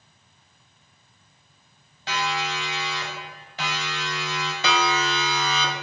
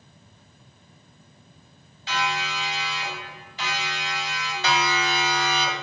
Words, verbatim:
(no speech)